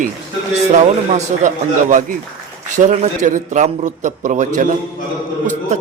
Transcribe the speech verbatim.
ಶ್ರಾವಣ ಮಾಸದ ಅಂಗವಾಗಿ ಶರಣ ಚರಿತ್ರಾಮೃತ ಪ್ರವಚನ ಪುಸ್ತಕ